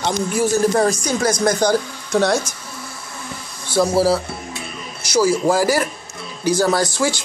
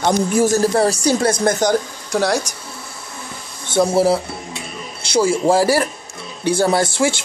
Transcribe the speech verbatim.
I'm using the very simplest method tonight. So I'm gonna show you what I did. These are my switch